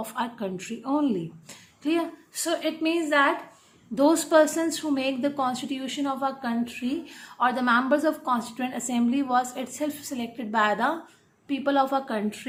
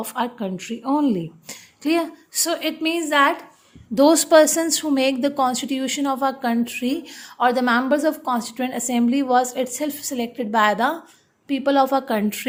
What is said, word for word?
of our country only. Clear? So it means that those persons who make the constitution of our country or the members of Constituent Assembly was itself selected by the people of our country.